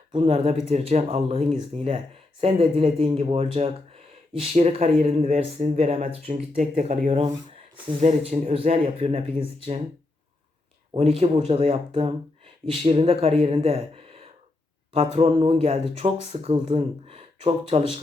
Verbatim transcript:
Bunları da bitireceğim Allah'ın izniyle. Sen de dilediğin gibi olacak. İş yeri kariyerini versin, veremedi çünkü tek tek arıyorum. Sizler için özel yapıyorum, hepiniz için. on iki burca da yaptım. İş yerinde, kariyerinde patronluğun geldi. Çok sıkıldın. Çok çalışkan.